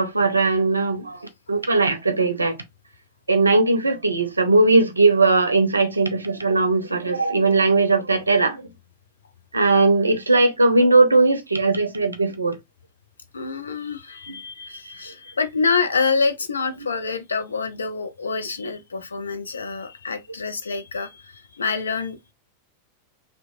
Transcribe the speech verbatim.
for an um, well, I have to take that. In nineteen fifties, the movies give uh, insights into social norms such as even language of that era. And it's like a window to history, as I said before. Mm, but not, uh, let's not forget about the original performance uh, actress like uh, Marlon